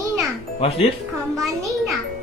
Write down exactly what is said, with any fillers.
What's this? Combanina.